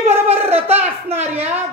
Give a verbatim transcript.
बरोबर रथ असणाऱ्या